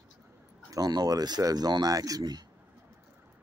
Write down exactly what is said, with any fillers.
Don't know what it says. Don't ask me.